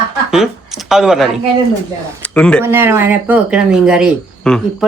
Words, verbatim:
അത് പറഞ്ഞാൽ ഉണ്ട്. വെക്കണ മീൻകറി ഇപ്പൊ